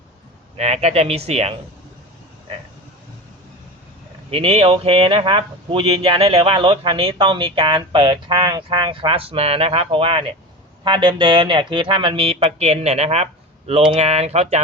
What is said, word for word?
นะก็จะมีเสียงทีนี้โอเคนะครับครูยืนยันได้เลยว่ารถคันนี้ต้องมีการเปิดข้างข้างคลัตช์มานะครับเพราะว่าเนี่ยถ้าเดิมๆเนี่ยคือถ้ามันมีประกันเนี่ยนะครับโรงงานเขาจะ